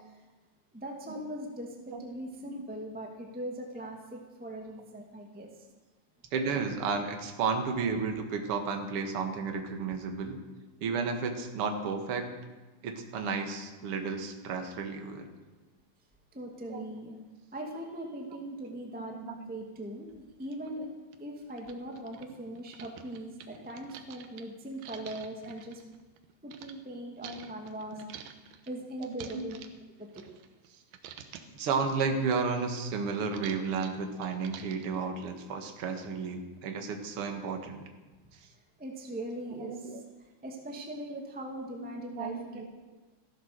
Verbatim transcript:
That song was despicably simple, but it is a classic for a reason, I guess. It is, and it's fun to be able to pick up and play something recognizable. Even if it's not perfect, it's a nice little stress reliever. Totally. I find my painting to be that way too. Even if I do not want to finish a piece, the time spent mixing colors and just putting paint on canvas is incredibly therapeutic. Sounds like we are on a similar wavelength with finding creative outlets for stress relief. I guess it's so important. It really is, especially with how demanding life gets.